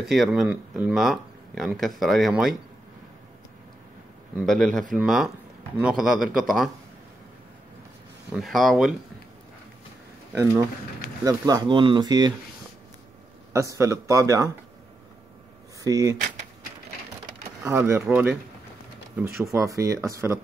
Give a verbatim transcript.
كثير من الماء، يعني نكثر عليها مي، نبللها في الماء، وناخذ هذه القطعة ونحاول انه اذا بتلاحظون انه فيه اسفل الطابعة في هذه الرولة اللي بتشوفوها في اسفل